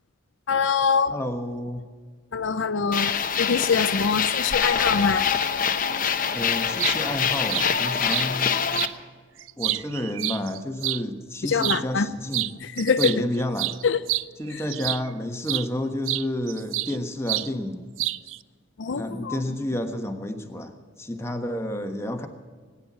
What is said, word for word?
Hello，Hello，Hello，你平时有什么兴趣爱好吗？我兴趣爱好，平常我这个人吧，就是比其实比较较懒吗？喜静，对，也比较懒，就是在家没事的时候，就是电视啊、电影、啊、电视哦，剧啊这种为主啦，其他的也要看。